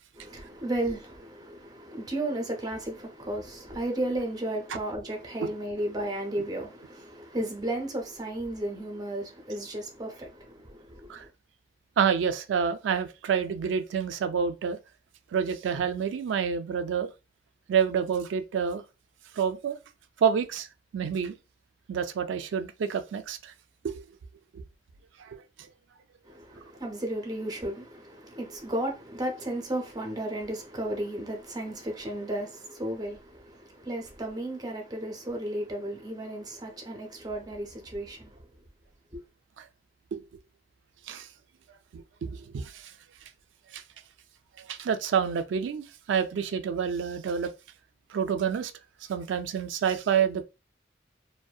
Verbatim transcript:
Well, Dune is a classic, of course. I really enjoyed Project Hail Mary by Andy Weir. His blends of science and humor is just perfect. Ah, yes, uh, I have tried great things about uh, Project Hail Mary. My brother raved about it uh, for, for weeks. Maybe that's what I should pick up next. Absolutely, you should. It's got that sense of wonder and discovery that science fiction does so well. Plus, the main character is so relatable even in such an extraordinary situation. That sound appealing. I appreciate a well uh, developed protagonist. Sometimes in sci fi, the